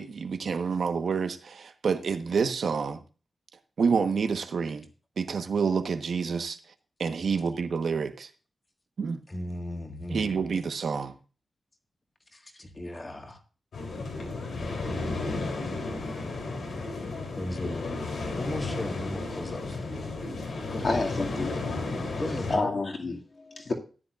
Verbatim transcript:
we can't remember all the words. But in this song, we won't need a screen because we'll look at Jesus and he will be the lyrics. Mm-hmm. He will be the song. Yeah. I have something. Um, the